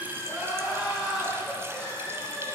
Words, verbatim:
(no speech)